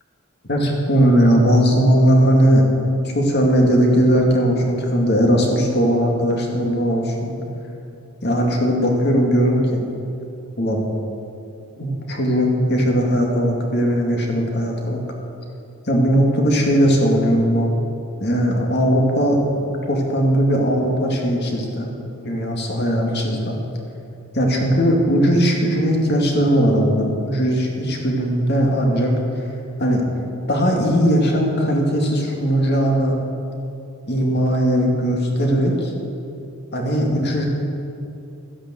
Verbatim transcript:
Gerçekten öyle ya. Bazı zamanlar hani sosyal medyada gezerken olsun, kendi Erasmus'ta olan arkadaşlarımdan olsun. Yani şöyle bakıyorum, diyorum ki ulan, çocuğun yaşadığı hayata bak, bir de benim yaşadığım hayata bak. Ya bir noktada şey de savunuyorum bu. Ee, Avrupa toz pembe bir Avrupa şeyi çizdi. Dünyası hayal çizdi. Yani çünkü ucuz iş gücüne ihtiyaçları var adamların. Ucuz iş, iş gücünde ancak hani daha iyi yaşam kalitesi sunacağını imayı göstererek hani ucuz